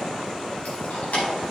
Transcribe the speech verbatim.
(no speech)